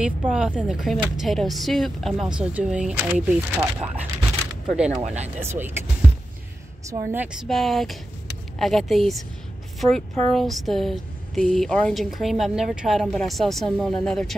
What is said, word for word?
beef broth and the cream of potato soup. I'm also doing a beef pot pie for dinner one night this week. So our next bag, I got these fruit pearls, the the orange and cream. I've never tried them, but I saw some on another channel.